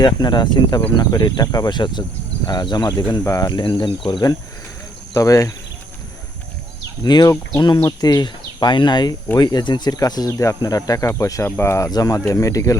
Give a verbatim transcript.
আপনারা চিন্তা ভাবনা করে টাকা পয়সা জমা দেবেন বা লেনদেন করবেন। তবে নিয়োগ অনুমতি পায় নাই ওই এজেন্সির কাছে যদি আপনারা টাকা পয়সা বা জমা দিয়ে মেডিকেল